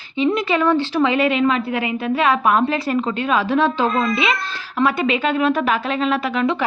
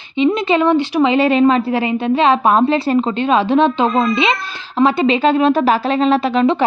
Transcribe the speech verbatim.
ಇನ್ನು ಕೆಲವೊಂದಿಷ್ಟು ಮಹಿಳೆಯರು ಏನು ಮಾಡ್ತಿದ್ದಾರೆ ಅಂತಂದರೆ ಆ ಪಾಂಪ್ಲೆಟ್ಸ್ ಏನು ಕೊಟ್ಟಿದ್ರು ಅದನ್ನು ತೊಗೊಂಡು ಮತ್ತು ಬೇಕಾಗಿರುವಂಥ ದಾಖಲೆಗಳನ್ನ ತಗೊಂಡು